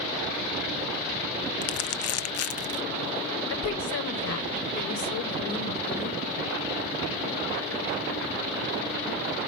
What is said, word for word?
picked seven hat. It was so cool.